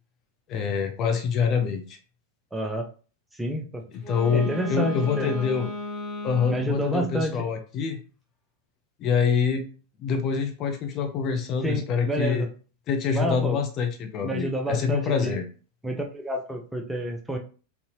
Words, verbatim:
é, quase que diariamente. Aham. Sim, pô. É Então, eu, eu interessante, vou atender, cara. o- aham, Me eu vou ajudou atender o pessoal bastante. aqui, e aí depois a gente pode continuar conversando. Eu Sim, espero que beleza. tenha te Vai lá, ajudado pô. bastante, meu Me amigo. ajudou É sempre um bastante aqui. prazer. Muito obrigado por, por ter respondido.